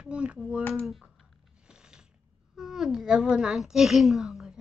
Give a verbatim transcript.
won't work. Oh, the one I'm taking longer.